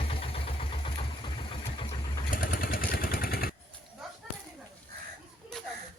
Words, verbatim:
(no speech)